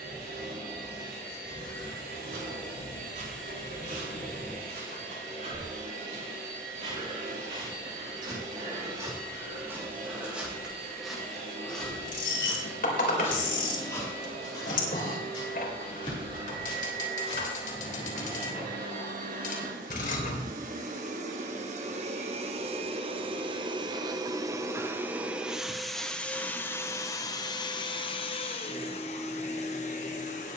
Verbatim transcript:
(no speech)